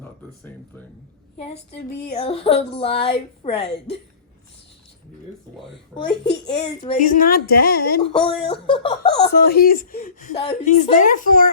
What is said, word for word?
Not the same thing. He has to be a live friend. He is a live friend. Well, he is, but he's not dead. So he's he's there for